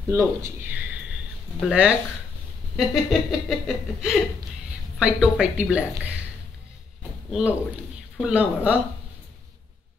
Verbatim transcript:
लो जी black phyto फाइटी black लो जी फुल्लां वाला